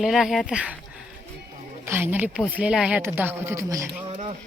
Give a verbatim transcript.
आहे आता फायनली पोचलेला आहे. आता दाखवते तुम्हाला मी.